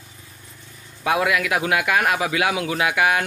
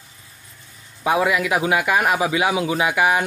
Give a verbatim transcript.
Power yang kita gunakan apabila menggunakan